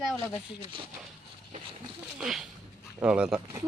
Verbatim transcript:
அவ்வளோதான்.